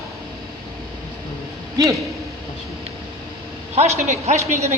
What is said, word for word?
bir. H demek, H bir demek